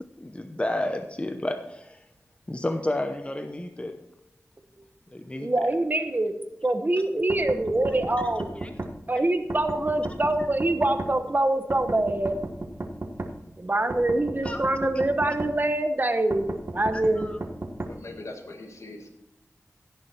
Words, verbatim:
He just died. Shit, like sometimes you know they need that. They need yeah, that. he needed it. Cause he he is really on. But he stole his soul and he walked so slow so bad. But I heard he just trying to live out his last days. I heard. Maybe that's what he sees.